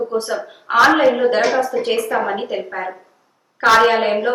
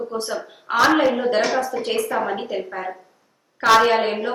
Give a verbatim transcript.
కోసం ఆన్లైన్ లో దరఖాస్తు చేస్తామని తెలిపారు. కార్యాలయంలో